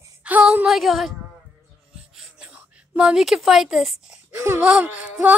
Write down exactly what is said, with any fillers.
Oh my god. Mom, you can fight this. Mom, Mom.